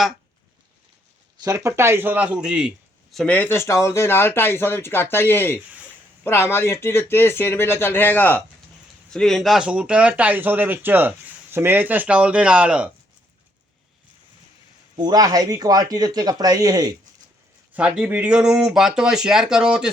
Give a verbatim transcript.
ਸਿਰਫ ਢਾਈ ਸੌ ਦਾ ਸੂਟ ਜੀ, ਸਮੇਤ ਸਟਾਲ ਦੇ ਨਾਲ ਢਾਈ ਸੌ ਦੇ ਵਿੱਚ ਕਰਤਾ ਜੀ। ਇਹ ਭਰਾਵਾਂ ਦੀ ਹੱਟੀ ਦੇ ਉੱਤੇ ਸੇਲ ਮੇਲਾ ਚੱਲ ਰਿਹਾ ਹੈਗਾ। ਸਲੀਨ ਦਾ ਸੂਟ ਢਾਈ ਸੌ ਦੇ ਵਿੱਚ ਸਮੇਤ ਸਟਾਲ ਦੇ ਨਾਲ, ਪੂਰਾ ਹੈਵੀ ਕੁਆਲਿਟੀ ਦੇ ਉੱਤੇ ਕੱਪੜਾ ਜੀ। ਇਹ ਸਾਡੀ ਵੀਡੀਓ ਨੂੰ ਵੱਧ ਤੋਂ ਵੱਧ ਸ਼ੇਅਰ ਕਰੋ ਤੇ